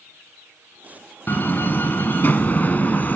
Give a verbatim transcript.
(no speech)